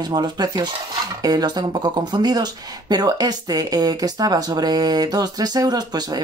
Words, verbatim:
Los precios eh, los tengo un poco confundidos, pero este eh, que estaba sobre dos tres euros, pues eh,